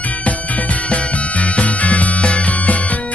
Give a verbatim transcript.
(no speech)